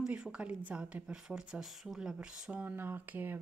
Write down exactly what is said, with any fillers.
vi focalizzate per forza sulla persona che